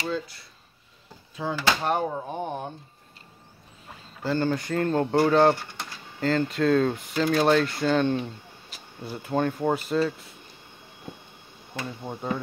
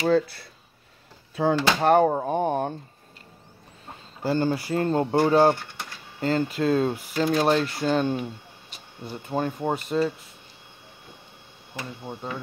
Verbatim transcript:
switch turn the power on, then the machine will boot up into simulation. Is it twenty-four six? twenty-four thirty?